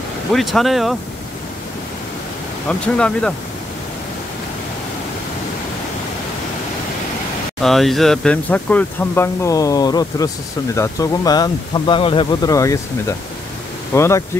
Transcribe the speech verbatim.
물이 차네요. 엄청납니다. 아, 이제 뱀사골 탐방로로 들어섰습니다. 조금만 탐방을 해보도록 하겠습니다. 워낙 비